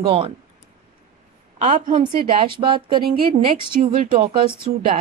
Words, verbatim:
gone. आप हमसे dash बात करेंगे. Next you will talk us through dash.